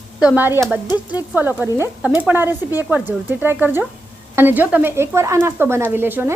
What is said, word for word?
તો મારી આ બધી જ ટ્રીક ફોલો કરીને તમે પણ આ રેસીપી એકવાર જરૂરથી ટ્રાય કરજો. અને જો તમે એકવાર આ નાસ્તો બનાવી લેશો ને